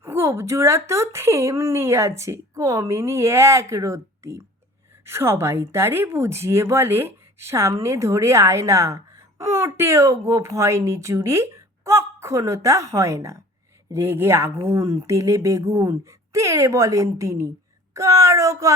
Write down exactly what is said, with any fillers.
গোপজোড়া তো তেমনি আছে, কমেনি এক রত্তি। সবাই তারে বুঝিয়ে বলে, সামনে ধরে আয় না, মোটেও গোপ হয়নি চুরি, কখনো তা হয় না। রেগে আগুন তেলে বেগুন তেড়ে বলেন তিনি, কারো